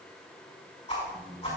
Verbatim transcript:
(no speech)